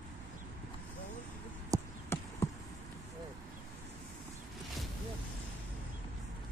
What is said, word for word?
(no speech)